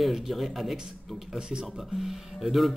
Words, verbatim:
je dirais annexe, donc assez sympa. De l'autre